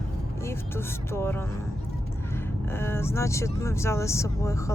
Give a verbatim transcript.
і в ту сторону. Значить, ми взяли з собою халат.